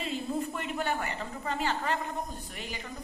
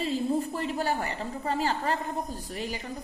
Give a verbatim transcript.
remove কৰি দিবলৈ হয় এটমটোৰ পৰা আমি আঁতৰাই পঠাব খুজিছোঁ এই ইলেক্ট্ৰনটো